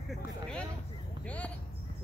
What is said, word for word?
Good. Good.